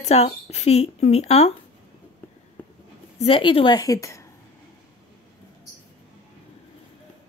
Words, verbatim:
ثلاثة في مئة زائد واحد.